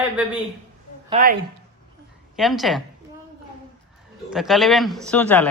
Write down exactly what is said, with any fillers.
હાય baby હાય કેમ છે તો કલીબેન શું ચાલે